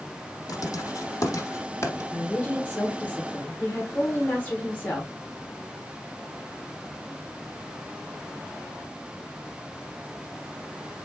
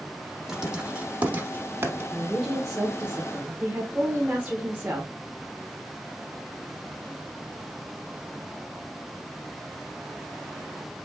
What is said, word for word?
Rigid self-discipline he had fully mastered himself.